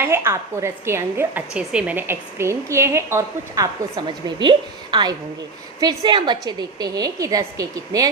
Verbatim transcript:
है। आपको रस के अंग अच्छे से मैंने एक्सप्लेन किए हैं और कुछ आपको समझ में भी आए होंगे। फिर से हम बच्चे देखते हैं कि रस के कितने